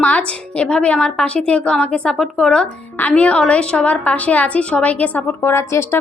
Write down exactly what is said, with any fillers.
মাছ এভাবে আমার পাশে থেকেও আমাকে সাপোর্ট করো। আমি অলওয়েজ সবার পাশে আছি, সবাইকে সাপোর্ট করার চেষ্টা